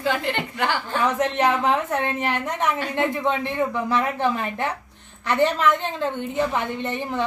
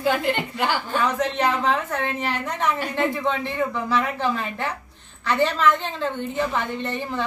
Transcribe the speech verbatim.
அவசல்யாமாவும் சரணியா இருந்தா நாங்க நினைச்சு கொண்டிருப்போம் மறக்க மாட்டோம். அதே மாதிரி எங்களோட வீடியோ பதிவிலையும்